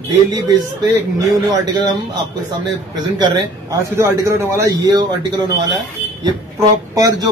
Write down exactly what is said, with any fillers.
Daily basis पे एक new new article हम आपके सामने प्रेजेंट कर रहे हैं। आज का जो आर्टिकल होने वाला है, ये आर्टिकल होने वाला है, ये प्रॉपर जो